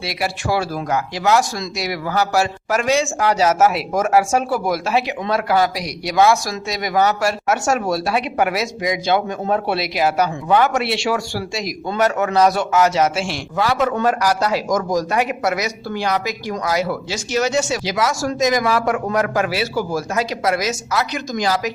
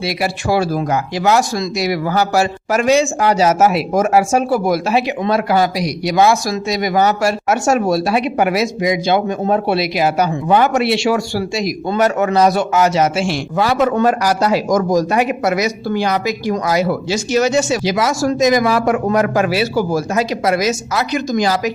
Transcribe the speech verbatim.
देकर छोड़ दूंगा। ये बात सुनते हुए वहाँ पर परवेज आ जाता है और अरसल को बोलता है कि उमर कहाँ पे है। ये बात सुनते हुए वहाँ पर अरसल बोलता है कि परवेज बैठ जाओ, मैं उमर को लेके आता हूँ। वहाँ पर ये शोर सुनते ही उमर और नाजो आ जाते हैं। वहाँ पर उमर आता है और बोलता है कि परवेज तुम यहाँ पे क्यों आए हो, जिसकी वजह से ये बात सुनते हुए वहाँ पर उमर परवेज को बोलता है कि परवेज आखिर तुम यहाँ पे